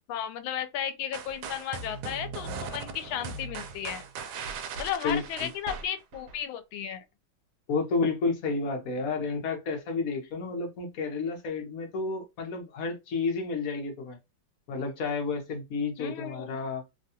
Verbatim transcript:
हाँ मतलब ऐसा है कि अगर कोई इंसान वहां जाता है तो उसको मन की शांति मिलती है। मतलब हर जगह बिल्कुल। की ना अपनी एक खूबी होती है। वो तो बिल्कुल सही बात है यार, इनफैक्ट ऐसा भी देख लो ना, मतलब तुम केरला साइड में तो मतलब हर चीज ही मिल जाएगी तुम्हें। मतलब चाहे वो ऐसे बीच हो हम्म। तुम्हारा,